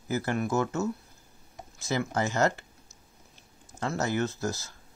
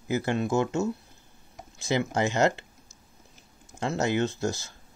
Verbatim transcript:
you can go to same hi-hat and I use this.